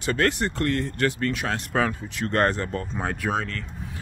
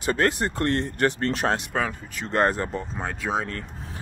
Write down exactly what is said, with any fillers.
So basically just being transparent with you guys about my journey